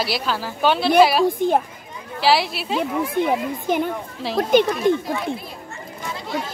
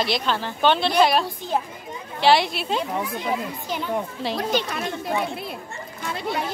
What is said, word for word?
आगे खाना कौन कौन खाएगा? क्या ये चीज है? ये भूसी है, भूसी है ना? नहीं, कुट्टी कुट्टी कुट्टी।